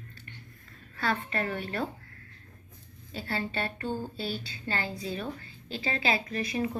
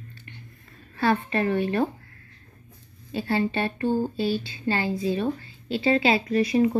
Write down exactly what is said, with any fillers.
হাফটা রইল, এখানটা টু এইট নাইন জিরো। এটার ক্যালকুলেশন